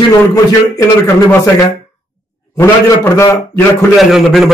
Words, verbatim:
Loan commercial इन्होंने करने वास्ते है। हुण आ जिहड़ा पर्दा जिहड़ा खुलिया जिहड़ा नब्बे नंबर